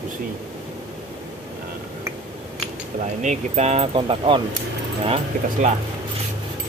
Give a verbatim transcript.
busi. Nah, setelah ini kita kontak on, ya kita selah.